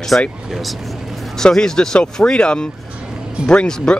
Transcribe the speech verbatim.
right? Yes. So he's the, so freedom brings